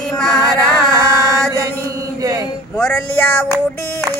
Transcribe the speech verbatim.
મહારાજની જય. મોરલિયા ઉડી